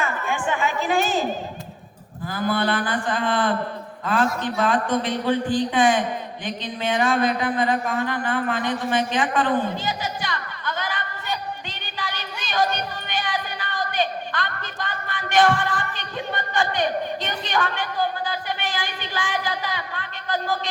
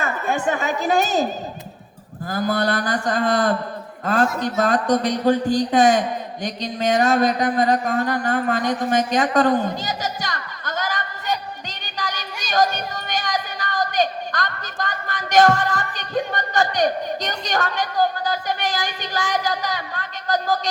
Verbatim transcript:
ऐसा है कि नहीं? हाँ मौलाना साहब, आपकी बात तो बिल्कुल ठीक है, लेकिन मेरा बेटा मेरा कहना ना माने तो मैं क्या करूं? चाचा, अगर आप उसे दीनी तालीम दी होती तो वे ऐसे ना होते, आपकी बात मानते और आपकी खिदमत करते, क्योंकि हमें तो मदरसे में यही सिखलाया जाता है, माँ के कदमों के